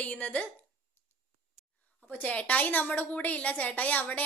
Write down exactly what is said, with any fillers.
ചെയ്യുന്നത്. അപ്പൊ ചേട്ടായി നമ്മുടെ കൂടെ ഇല്ല, ചേട്ടായി അവിടെ